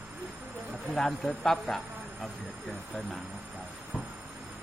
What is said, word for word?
ทำงานเสร็จปั๊บกะเอาเสียแกใส่หนังออกไป